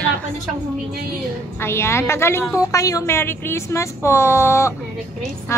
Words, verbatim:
Hirapan na siyang huminga eh. Ayan, tagaling po kayo. Merry Christmas po. Merry Christmas.